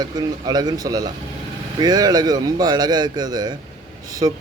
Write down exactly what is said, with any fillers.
அழகுன்னு சொல்லலாம். பேரழகு ரொம்ப அழகாக இருக்கிறது. ஸோ